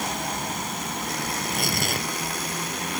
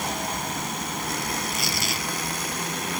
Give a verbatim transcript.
(no speech)